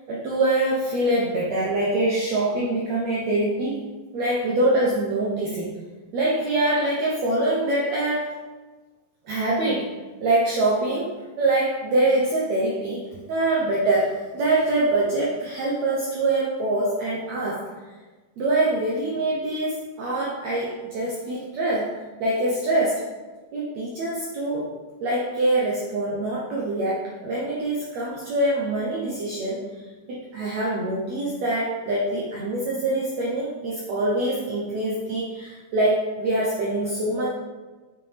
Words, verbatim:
Do I feel it better, like a shopping become a therapy, like without us noticing, like we are like a following that uh, habit, like shopping, like there it's a therapy, uh, better that the budget help us to a pause and ask, do I really need this or I just be stressed, like a stressed. It teaches to like a respond, not to react. When it is comes to a money decision, it I have noticed that that the unnecessary spending is always increase the, like we are spending so much